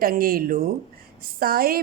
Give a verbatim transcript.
टंगेलो साए